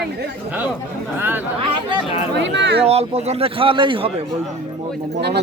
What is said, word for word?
অল্প জনে খাওয়ালেই হবে।